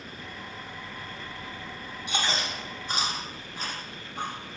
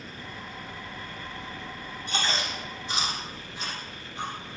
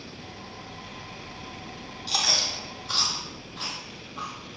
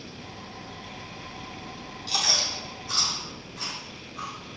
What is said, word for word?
(no speech)